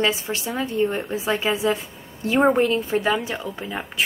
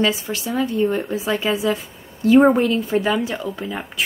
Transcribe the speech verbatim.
This, for some of you, it was like as if you were waiting for them to open up